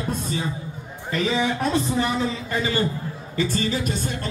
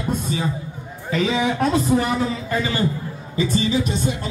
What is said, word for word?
Sia, a year almost one animal, it's in it.